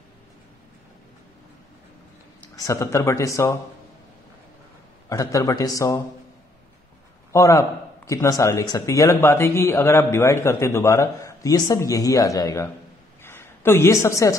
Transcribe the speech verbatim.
सतहत्तर बटे सौ, अठहत्तर बटे सौ, और आप कितना सारा लिख सकते हैं। यह अलग बात है कि अगर आप डिवाइड करते हैं दोबारा तो ये सब यही आ जाएगा। तो ये सबसे अच्छा